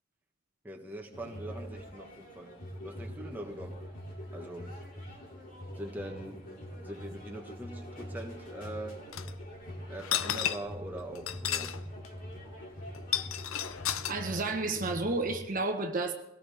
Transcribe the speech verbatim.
Ja, sehr, sehr spannende Ansichten auf jeden Fall. Was denkst du denn darüber? Also sind denn sind wir wirklich nur zu fünfzig Prozent äh, äh, veränderbar oder auch? Ja? Also sagen wir es mal so, ich glaube, dass